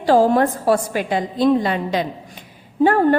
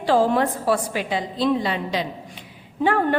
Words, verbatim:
Thomas Hospital in London. Now,